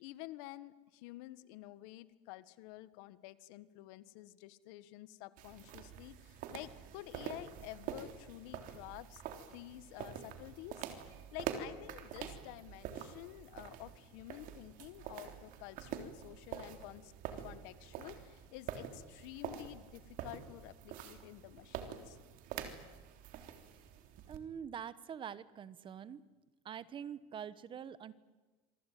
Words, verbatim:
Even when humans innovate, cultural context influences decisions subconsciously. Like, could A I ever truly grasp these uh, subtleties? Like, I think this dimension uh, of human thinking, of uh, cultural, social, and cons- contextual, is extremely difficult to replicate in the machines. Um, that's a valid concern. I think cultural